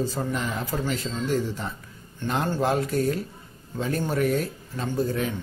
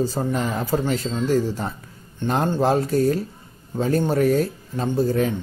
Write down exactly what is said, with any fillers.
சொன்ன அஃபர்மேஷன் வந்து இதுதான். நான் வாழ்க்கையில் வழிமுறையை நம்புகிறேன்.